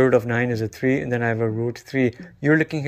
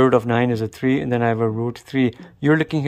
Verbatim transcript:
Root of nine is a three, and then I have a root three. You're looking